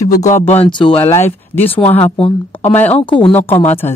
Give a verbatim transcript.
people got burned to alive. This one happened, or my uncle will not come out as